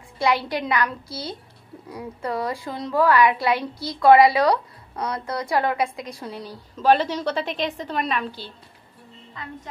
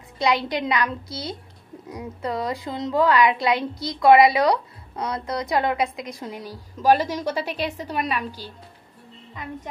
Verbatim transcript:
ক্লায়েন্টের নাম কি তো শুনবো আর ক্লায়েন্ট কি করালো তো চলো ওর কাছ থেকে শুনে নিই। বলো তুমি কোথা থেকে এসেছো, তোমার নাম কি? আমি